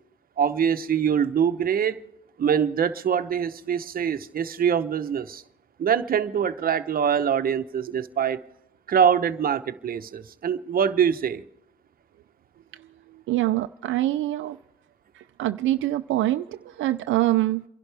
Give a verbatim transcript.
Obviously you'll do great. I mean, that's what the history says. History of business men tend to attract loyal audiences despite crowded marketplaces. And what do you say? Yeah, I uh, agree to your point, but um